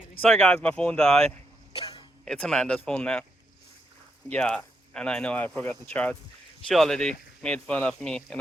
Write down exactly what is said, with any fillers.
Sorry guys, my phone died. It's Amanda's phone now. Yeah, and I know I forgot to charge. She already made fun of me.